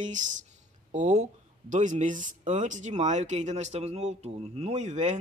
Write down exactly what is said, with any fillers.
ou dois meses antes de maio, que ainda nós estamos no outono. No inverno